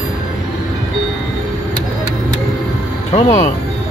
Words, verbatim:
Come on.